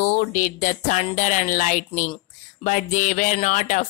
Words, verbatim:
So did the thunder and lightning, but they were not afraid.